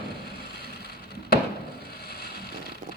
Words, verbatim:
(no speech)